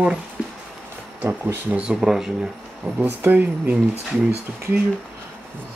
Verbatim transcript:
Так, ось у нас зображення областей, Вінницький, місто Київ.